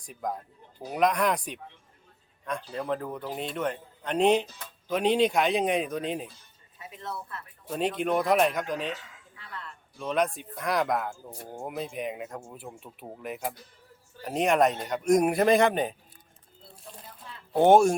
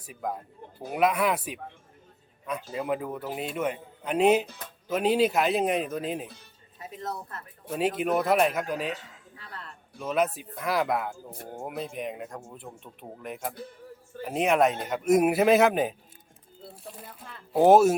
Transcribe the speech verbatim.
สิบบาทถุงละห้าสิบอ่ะเดี๋ยวมาดูตรงนี้ด้วยอันนี้ตัวนี้นี่ขายยังไงนี่ตัวนี้นี่ขายเป็นโลค่ะตัวนี้กิโลเท่าไหร่ครับตัวนี้ห้าบาทโลละสิบห้าบาทโอ้โหไม่แพงนะครับคุณผู้ชมถูกๆเลยครับอันนี้อะไรเนี่ยครับอึ่งใช่ไหมครับเนี่ยอึ่งต้มแล้วค่ะโอ้อึ่ง